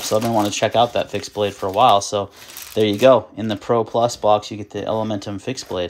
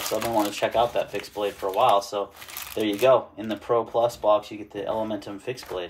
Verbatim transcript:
So I've been wanting to check out that fixed blade for a while. So there you go. In the Pro Plus box, you get the Elementum fixed blade.